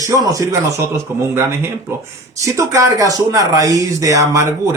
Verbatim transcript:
Nos sirve a nosotros como un gran ejemplo. Si tú cargas una raíz de amargura,